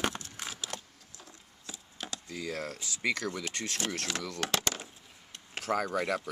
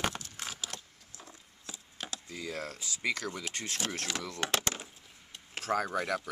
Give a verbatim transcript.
the uh, speaker with the two screws removable pry right up